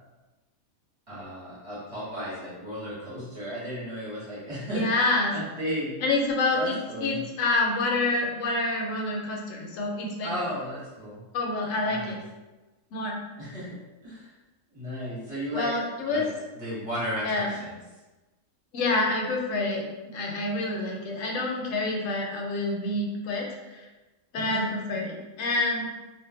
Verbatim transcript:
uh, a Popeyes like roller coaster. I didn't know it was like Yes. a thing. And it's about That's it's cool. it's uh water water roller coaster, so it's better. Oh, that's cool. Oh well, I like it Nice. more. Nice. So you like Well, it like was the water uh attractions? yeah, I prefer it. I, I really like it. I don't care if I, I will be wet, but I prefer it. And